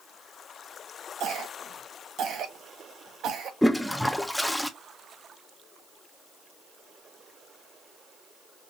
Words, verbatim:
(no speech)